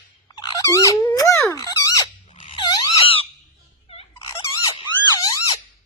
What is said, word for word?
Mwah!